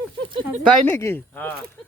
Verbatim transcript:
তাই নাকি?